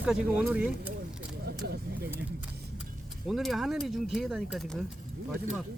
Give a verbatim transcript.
그러니까 지금 오늘이 오늘이 하늘이 준 기회다니까 지금 마지막